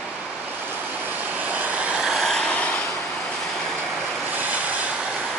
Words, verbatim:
(no speech)